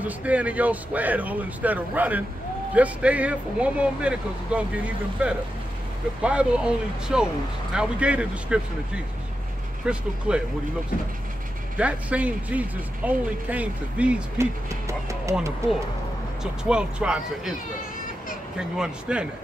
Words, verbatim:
to stand in your square though, instead of running, just stay here for one more minute because it's going to get even better. The Bible only chose, now we gave the description of Jesus, crystal clear what he looks like. That same Jesus only came to these people on the board, to twelve tribes of Israel. Can you understand that?